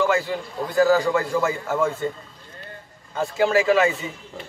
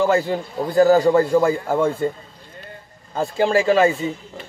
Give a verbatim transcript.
সবাই শুন অফিসাররা সবাই সবাই আবার হয়েছে আজকে আমরা এখানে আইছি